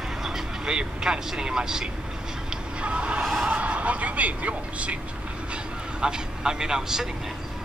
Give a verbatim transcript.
But you're kind of sitting in my seat. What do you mean, your seat? I, I mean, I was sitting there.